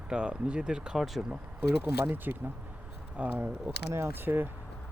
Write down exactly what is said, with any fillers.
একটা নিজেদের খাওয়ার জন্য, ওই রকম বাণিজ্যিক না। আর ওখানে আছে